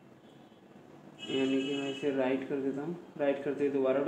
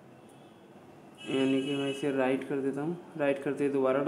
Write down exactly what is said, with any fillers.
लेकिन मैं इसे राइट कर देता हूँ। राइट करते दोबारा